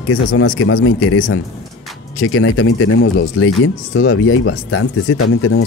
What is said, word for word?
que esas son las que más me interesan. Chequen, ahí también tenemos los Legends. Todavía hay bastantes, ¿eh? También tenemos